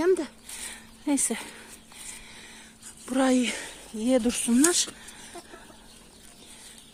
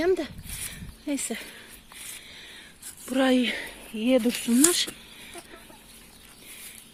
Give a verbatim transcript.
Hem de neyse. Burayı yiye dursunlar.